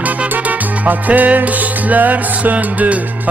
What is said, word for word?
Ateşler söndü.